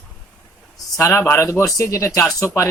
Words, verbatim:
সারা ভারতবর্ষে যেটা চারশো পারের